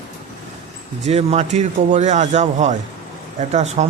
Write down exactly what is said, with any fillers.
যে মাটির কবরে আযাব হয়, এটা